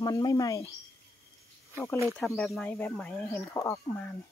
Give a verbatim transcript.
มันไม่ใหม่เขาก็เลยทำแบบไหนแบบใหม่เห็นเขาออกมา